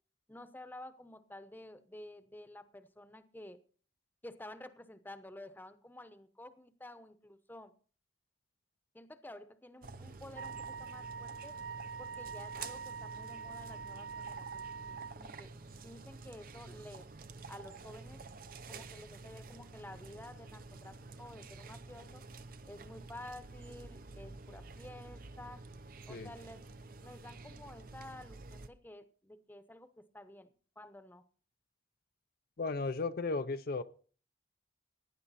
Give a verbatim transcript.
no se hablaba como tal de, de, de la persona que, que estaban representando, lo dejaban como a la incógnita, o incluso siento que ahorita tiene un poder un poquito más fuerte porque ya es algo que está muy de moda en las nuevas generaciones. Dicen que eso le, a los jóvenes como que les hace ver como que la vida del narcotráfico, de ser un mafioso, es muy fácil, es pura fiesta, sí. O sea, les, les dan como esa alusión de que, de que es algo que está bien, cuando no. Bueno, yo creo que eso